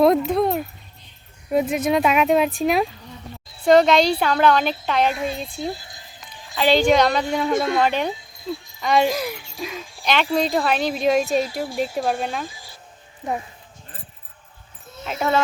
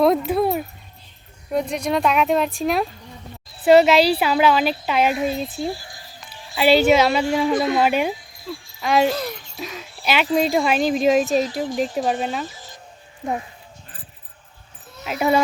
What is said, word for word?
রোদ্দুর রোদ্রের জন্য তাকাতে পারছি না। সো গাইস আমরা অনেক টায়ার্ড হয়ে গেছি। আর এই যে আমরা দুজন হলো মডেল। আর এক মিনিটও হয়নি ভিডিও হয়েছে, এইটুক দেখতে পারবে না। ধর এটা হলো